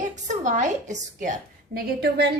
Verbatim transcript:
x Y square, negative value